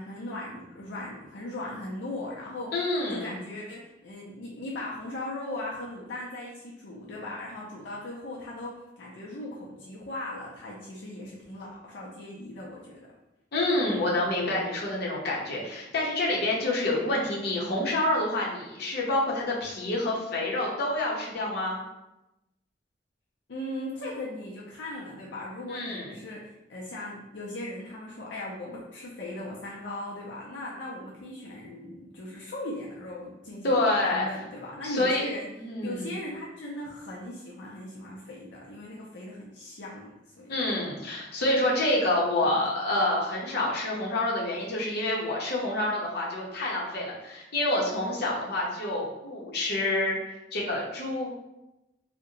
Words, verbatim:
很软软很软很糯，然后就嗯，感觉嗯，你你把红烧肉啊和卤蛋在一起煮，对吧？然后煮到最后，它都感觉入口即化了，它其实也是挺老少皆宜的，我觉得。嗯，我能明白你说的那种感觉，但是这里边就是有一个问题，你红烧肉的话，你是包括它的皮和肥肉都要吃掉吗？嗯，这个你就看了，对吧？如果你嗯是呃，像有些人他们说，哎呀，我不吃肥的，我三高，对吧？那那我们可以选嗯就是瘦一点的肉进行烹对，饪，对吧？那有所以些人有些嗯。人他真的很喜欢很喜欢肥的，因为那个肥的很香，所以嗯，所以说这个我呃很少吃红烧肉的原因，就是因为我吃红烧肉的话就太浪费了，因为我从小的话就不吃这个猪